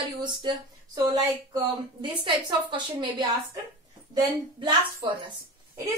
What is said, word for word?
used. So like um, these types of question may be asked. Then blast furnace. It is